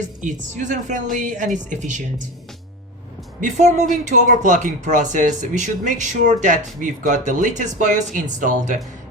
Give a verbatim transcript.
It's user-friendly and it's efficient. Before moving to overclocking process, we should make sure that we've got the latest BIOS installed.